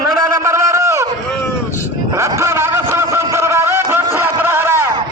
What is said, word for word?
number వారు రత్న నాగస్వామి